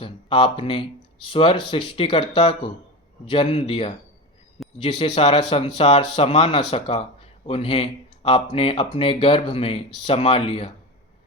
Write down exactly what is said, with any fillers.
आपने स्वर सृष्टिकर्ता को जन्म दिया, जिसे सारा संसार समा न सका, उन्हें आपने अपने गर्भ में समा लिया।